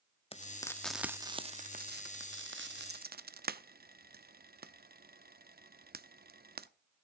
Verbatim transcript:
(no speech)